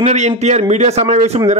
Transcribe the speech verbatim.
junior NTR media సమావేశం